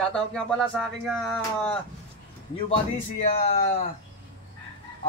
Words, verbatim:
Shoutout nga pala sa aking uh, new buddy si uh,